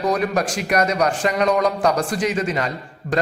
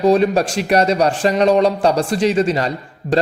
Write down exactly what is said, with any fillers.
പോലും ഭക്ഷിക്കാതെ വർഷങ്ങളോളം തപസ്സു ചെയ്തതിനാൽ